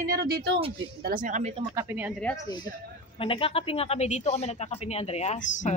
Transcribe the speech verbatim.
Dinero dito. Dalas nga kami ito magkape ni Andreas. Eh. Mag nagkakape nga kami dito, kami nagkakape ni Andreas.